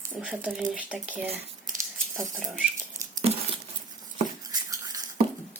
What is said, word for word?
Muszę to wziąć w takie paproszki.